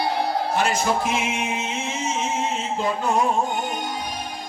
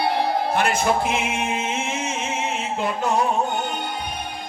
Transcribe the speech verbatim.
আরে সখী গণ